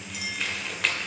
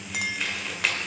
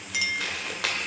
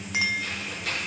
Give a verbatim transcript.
(no speech)